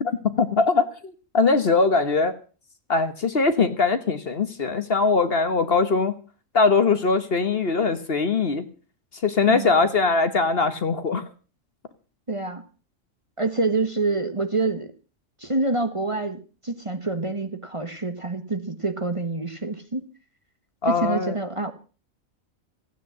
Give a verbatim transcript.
啊，那时候感觉，哎，其实也挺感觉挺神奇的。像我感觉我高中大多数时候学英语都很随意，谁谁能想到现在来加拿大生活？对呀，而且就是我觉得真正到国外之前准备的一个考试才是自己最高的英语水平。之前都觉呃，得啊，